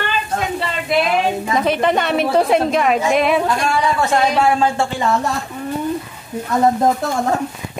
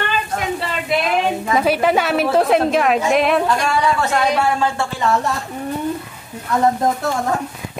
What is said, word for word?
Sen Garden. Nakita namin to, Sen Garden. Akala ko sa iba yung malto kilala. Alam daw to, alam.